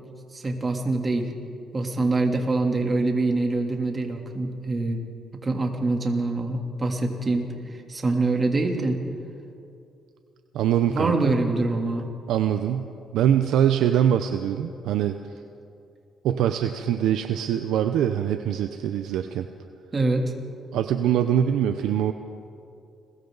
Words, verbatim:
sehpasında değil. O sandalyede falan değil. Öyle bir iğneyle öldürme değil akın, e, akın, aklımda canlanan o bahsettiğim sahne öyle değil de. Anladım Vardı kanka. öyle bir durum ama. Anladım. Ben sadece şeyden bahsediyorum. Hani o perspektifin değişmesi vardı ya hani hepimiz etkiledi izlerken. Evet. Artık bunun adını bilmiyorum. Film o